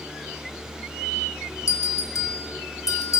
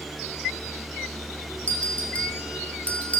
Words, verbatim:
(no speech)